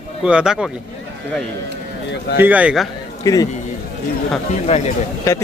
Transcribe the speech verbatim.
दाखवा की ही गाय आहे का किती तीन राहिले